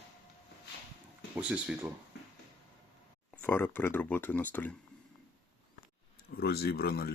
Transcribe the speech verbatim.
Ось і світло. Фара перед роботою на столі. Розібрана